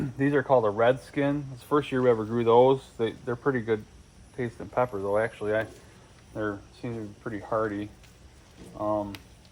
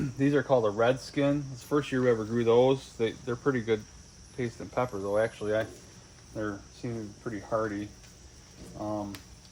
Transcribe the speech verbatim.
These are called a Redskin. It's the first year we ever grew those. They, they're pretty good tasting pepper though, actually. I They seem pretty hardy. Um,